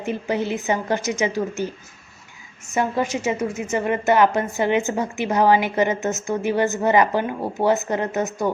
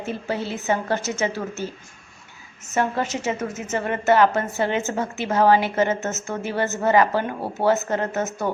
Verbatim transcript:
तील पहिली संकष्ट चतुर्थी. संकष्ट चतुर्थीचं व्रत आपण सगळेच भक्तिभावाने करत असतो. दिवसभर आपण उपवास करत असतो.